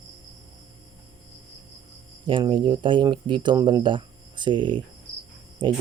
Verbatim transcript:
Yan, medyo tahimik dito ang banda kasi